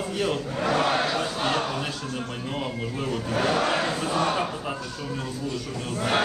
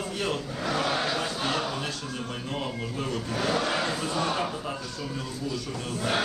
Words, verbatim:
Є от, бачите, є понищене майно, можливо, працівника питати, що в нього було, що в нього було.